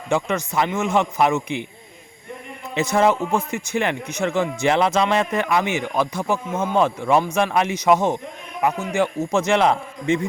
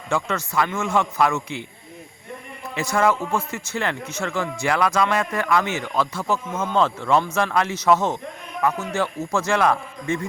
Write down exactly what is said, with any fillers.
Doctor Samiul হক ফারুকী। এছাড়া উপস্থিত ছিলেন কিশোরগঞ্জ জেলা জামায়াতের আমির অধ্যাপক মোহাম্মদ রমজান আলী সহ পাকুন্দিয়া উপজেলা বিভিন্ন